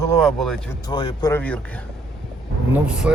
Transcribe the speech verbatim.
Голова болить від твоєї перевірки. Ну все.